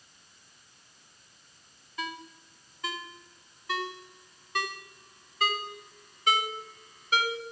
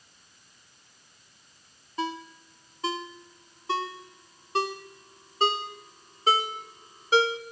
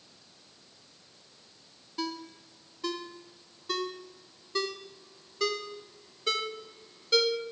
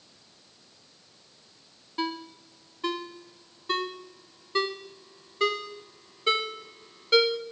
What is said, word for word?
(no speech)